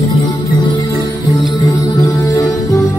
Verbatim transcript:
(no speech)